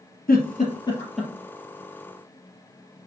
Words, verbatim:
(no speech)